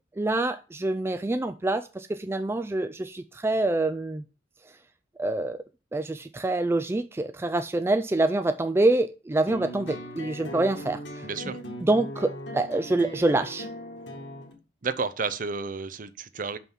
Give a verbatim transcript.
Là, je ne mets rien en place parce que finalement je je suis très, hem, heu, bah, je suis très logique, très rationnelle. Si l'avion va tomber, l'avion va tomber et je ne peux rien faire. Bien sûr. Donc, bah, je l je lâche. D'accord, tu as ce ce tu tu as ré